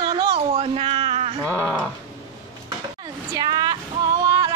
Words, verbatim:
都落稳呐！啊！加娃娃。